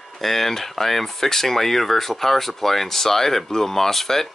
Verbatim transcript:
And I am fixing my universal power supply inside. I blew a MOSFET